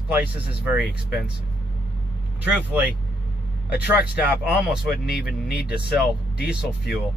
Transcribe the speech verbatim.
places is very expensive. Truthfully, a truck stop almost wouldn't even need to sell diesel fuel